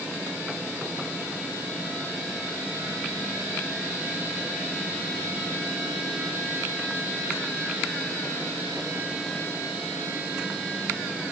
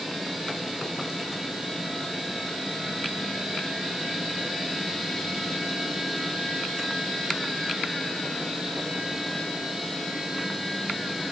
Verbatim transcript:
(no speech)